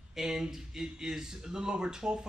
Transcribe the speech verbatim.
and it is a little over twelve